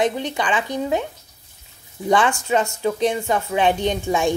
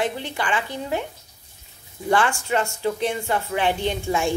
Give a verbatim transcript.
এগুলি কারা কিনবে? Last trust tokens of radiant light.